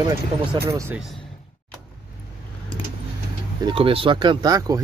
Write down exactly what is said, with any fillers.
Câmera aqui para mostrar para vocês. Ele começou a cantar, correr.